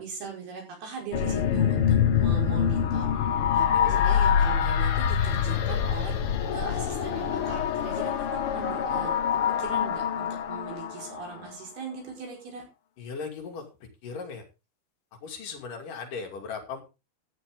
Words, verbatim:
Bisa misalnya Kakak hadir di situ untuk memonitor, tapi misalnya yang lain-lainnya itu dikerjakan oleh, eee, asistennya Kakak. Kira-kira Kakak pernah ber eee, kepikiran nggak untuk memiliki seorang asisten gitu kira-kira? Iya lagi aku nggak kepikiran ya. Aku sih sebenarnya ada ya beberapa